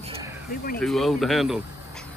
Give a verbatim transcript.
We weren't Too old to handle.